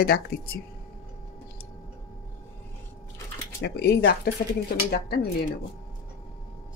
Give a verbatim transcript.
দাগ দিচ্ছি। দেখো এই দাগটার সাথে কিন্তু আমি দাগটা মিলিয়ে নেব।